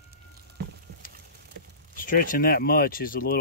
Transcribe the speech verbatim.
Stretching that much is a little